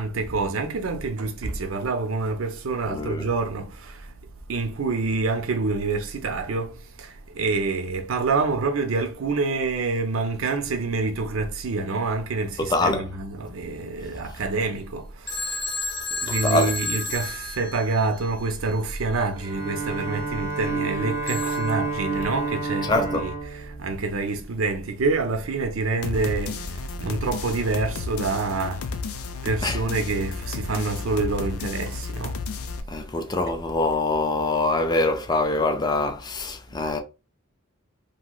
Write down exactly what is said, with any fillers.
tante cose, anche tante ingiustizie. Parlavo con una persona l'altro giorno in cui anche lui è universitario e parlavamo proprio di alcune mancanze di meritocrazia, no? Anche nel Totale, sistema no, eh, accademico. totale. Quindi il caffè pagato, no? Questa ruffianaggine, questa, permettimi il termine, leccacunaggine, no? Che c'è Certo, quindi anche tra gli studenti, che alla fine ti rende non troppo diverso da persone che si fanno solo i loro interessi, no? Eh, purtroppo è vero Flavio, guarda, eh,